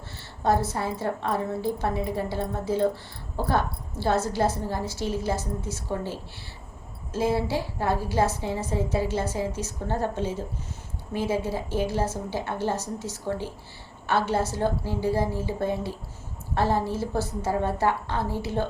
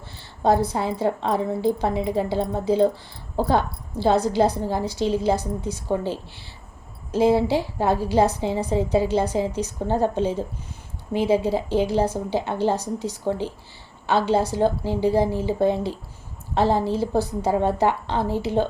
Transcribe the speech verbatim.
వారు సాయంత్రం ఆరు నుండి పన్నెండు గంటల మధ్యలో ఒక గాజు గ్లాసును కానీ స్టీల్ గ్లాసును తీసుకోండి. లేదంటే రాగి గ్లాసునైనా సరే ఇత్తడి గ్లాస్ అయినా తీసుకున్నా తప్పలేదు. మీ దగ్గర ఏ గ్లాసు ఉంటే ఆ గ్లాసును తీసుకోండి. ఆ గ్లాసులో నిండుగా నీళ్లు పోయండి. అలా నీళ్లు పోసిన తర్వాత ఆ నీటిలో